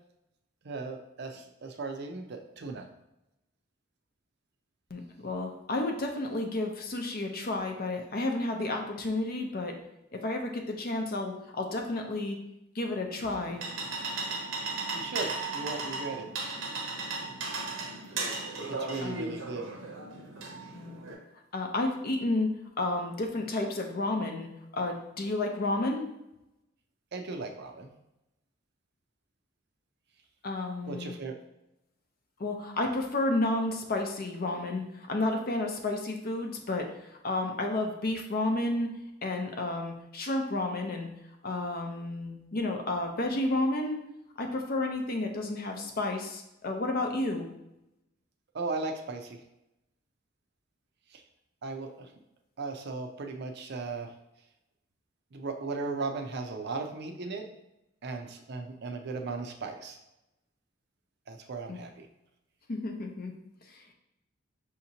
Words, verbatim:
Uh, as as far as eating, the tuna. Well, I would definitely give sushi a try, but I haven't had the opportunity. But if I ever get the chance, I'll I'll definitely give it a try. You should. You won't regret it. It's really really good. Uh, I've eaten um, different types of ramen. Uh, do you like ramen? I do like ramen. What's your Um, favorite? well, I prefer non-spicy ramen. I'm not a fan of spicy foods, but um, I love beef ramen and um, shrimp ramen and um, you know uh, veggie ramen. I prefer anything that doesn't have spice. Uh, what about you? Oh, I like spicy. I will. Uh, so pretty much, uh, the ro- whatever ramen has a lot of meat in it and and, and a good amount of spice. That's where I'm happy.